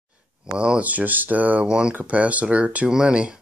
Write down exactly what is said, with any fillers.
Well, it's just uh, one capacitor too many.